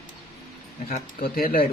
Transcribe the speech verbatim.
นะครับกดเทสเลย